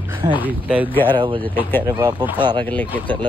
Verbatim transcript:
ग्यारह बज रहे, कह रहे पापा पार्क लेके चलो।